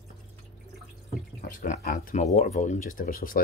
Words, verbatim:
I'm just going to add to my water volume just ever so slightly.